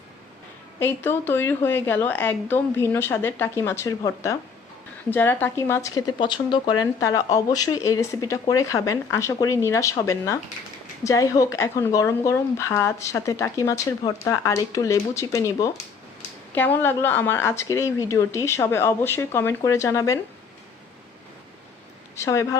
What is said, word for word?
এই তো তৈরি হয়ে গেল একদম ভিন্ন স্বাদের টাকি মাছের ভর্তা। যারা টাকি মাছ খেতে পছন্দ করেন তারা অবশ্যই এই রেসিপিটা করে খাবেন, আশা করি নিরাশ হবেন না। যাই হোক, এখন গরম গরম ভাত সাথে টাকি মাছের ভর্তা আর একটু লেবু চিপে নিব। কেমন লাগলো আমার আজকের এই ভিডিওটি সবাই অবশ্যই কমেন্ট করে জানাবেন। সবাই ভালো